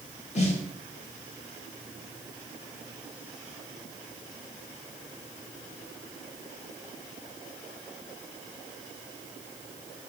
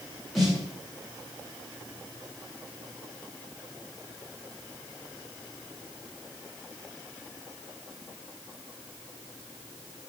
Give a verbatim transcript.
(no speech)